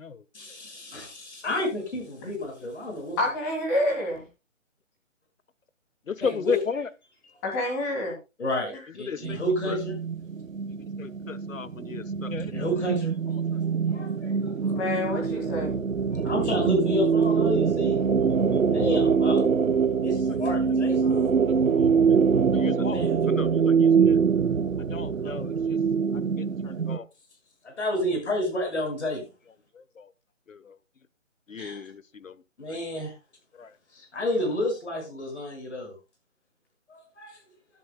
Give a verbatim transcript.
No. I ain't even keep repeating myself. I don't know what. I can't hear. Your truck was that quiet? I can't hear. Right. Is it in who country? It cuts off when you're stuck. In who country? Man, what you say? I'm trying to look for your phone. All you see? Damn, wow. It's smart, Jason. You use it? I know. You like using it? I don't know. It's just, I forget to turn it on. I thought it was in your purse right there on the table. Yeah, you know. Man, I need a little slice of lasagna though.